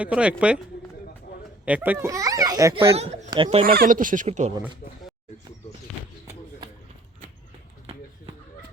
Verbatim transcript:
করো এক পায়ে এক পায়ে এক পায়ে এক পায়ে না করলে তো শেষ করতে পারবে না।